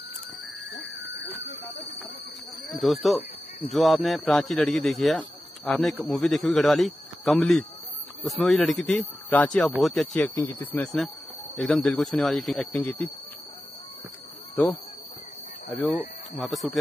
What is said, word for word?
दोस्तों जो आपने प्राची लड़की देखी है, आपने एक मूवी देखी होगी गढ़वाली कमली, उसमें वही लड़की थी प्राची, और बहुत ही अच्छी एक्टिंग की थी इसमें, इसने एकदम दिल को छूने वाली एक्टिंग की थी। तो अभी वो वहाँ पर शूट